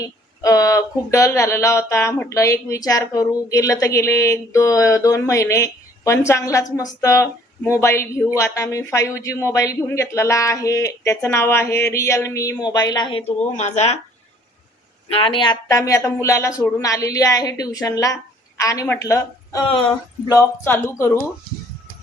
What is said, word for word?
खूप डल झालेला होता. म्हटलं एक विचार करू. गेलं तर गेले एक दो दोन महिने, पण चांगलाच मस्त मोबाईल घेऊ. आता मी फाईव्ह जी मोबाईल घेऊन घेतलेला आहे. त्याचं नाव आहे रिअलमी मोबाईल आहे तो माझा. आणि आता मी आता मुलाला सोडून आलेली आहे ट्युशनला आणि म्हटलं ब्लॉग चालू करू.